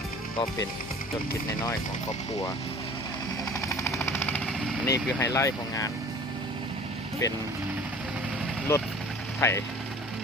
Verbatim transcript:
ก็เป็นต้นคิดน้อยๆของครอบครัวอันนี้คือไฮไลท์ของงานเป็นรถไถ